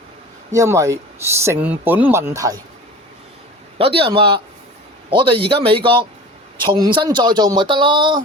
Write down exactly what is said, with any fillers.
因為成本問題。有啲人話：我哋而家美國重新再做咪得咯？